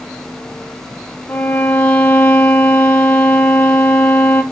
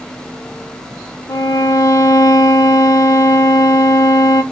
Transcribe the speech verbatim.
(no speech)